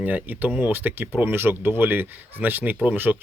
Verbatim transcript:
І тому ось такий проміжок, доволі значний проміжок